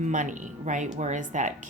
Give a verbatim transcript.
money, right? Whereas that